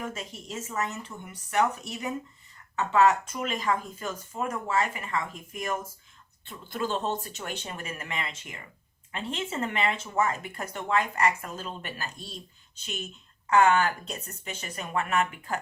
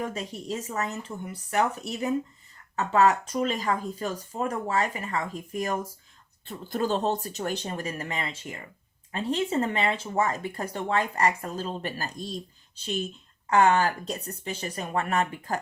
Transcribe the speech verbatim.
that he is lying to himself even about truly how he feels for the wife and how he feels th- through the whole situation within the marriage here. And he's in the marriage. Why? Because the wife acts a little bit naive. She uh, gets suspicious and whatnot because